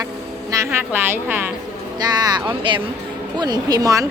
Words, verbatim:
นาฮักหลายค่ะจ้าอ้อมแอมพุ่นพี่มอน